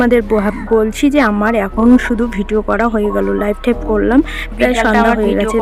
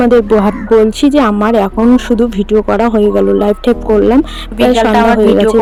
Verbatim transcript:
আপনাদের বলছি যে আমার এখন শুধু ভিডিও করা হয়ে গেল, লাইভ টাইপ করলাম, প্রায় সন্ধ্যা হয়ে গেছে।